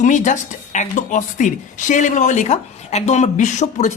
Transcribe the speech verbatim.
তুমি জাস্ট একদম অস্থির সেই লেভেলভাবে লেখা, একদম আমার বিশ্ব পরিচিত